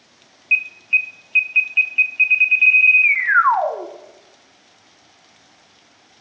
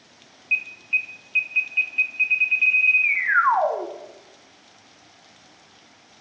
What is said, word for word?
(no speech)